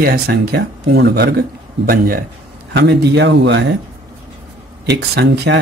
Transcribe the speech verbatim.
यह संख्या पूर्ण वर्ग बन जाए। हमें दिया हुआ है एक संख्या